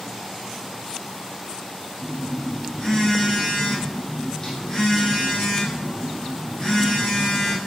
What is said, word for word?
(no speech)